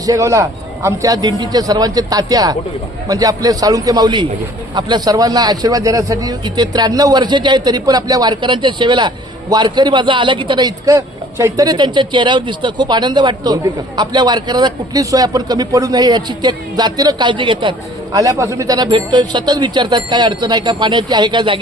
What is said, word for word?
शेगावला आमच्या दिंडीचे सर्वांचे तात्या म्हणजे आपले साळुंके माऊली आपल्या सर्वांना आशीर्वाद देण्यासाठी इथे त्र्याण्णव वर्षाचे आहे, तरी पण आपल्या वारकऱ्यांच्या सेवेला वारकरी माझा आला की त्यांना इतकं चैतन्य त्यांच्या चेहऱ्यावर दिसतं, खूप आनंद वाटतो. आपल्या वारकऱ्यांना कुठली सोय आपण कमी पडू नये याची ते जातीनं काळजी घेतात. आल्यापासून मी त्यांना भेटतोय, सतत विचारतात काय अडचण आहे का, पाण्याची आहे का, जागी